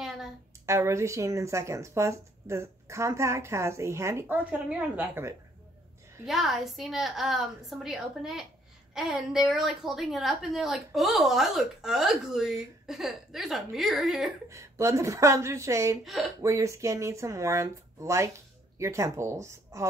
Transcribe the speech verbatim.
Anna. Uh, Rosie Sheen in seconds. Plus, the compact has a handy orange color mirror on the back of it. Yeah, I seen it. Um, somebody open it, and they were like holding it up, and they're like, "Oh, I look ugly. There's a mirror here." Blend the bronzer shade where your skin needs some warmth, like your temples.